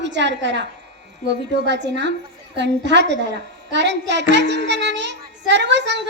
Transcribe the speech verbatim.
विचार करा व विठोबाचे नाम कंठात धरा, कारण त्याच्या चिंतनाने सर्व संकट